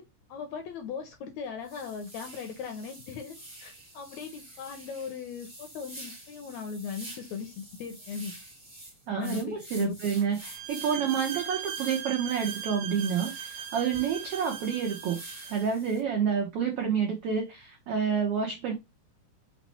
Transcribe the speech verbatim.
அவ பாட்டுக்கு போஸ் குடுத்து அழகா கேமரா எடுக்குறாங்களேன்ட்டு அப்படியே நிப்பா. அந்த ஒரு ஃபோட்டோ வந்து இப்பயும் நான் அவளுக்கு அனுப்பிச்சு சொல்லி சிரிச்சுட்டே இருக்கேன். ஆ அந்த ரொம்ப மாதிரி சிறப்புங்க. இப்போ நம்ம அந்த காலத்து புகைப்படம்லாம் எடுத்துட்டோம் அப்டின்னா, அது நேச்சரா அப்படியே இருக்கும். அதாவது அந்த புகைப்படம் எடுத்து அ வாஷ் பண்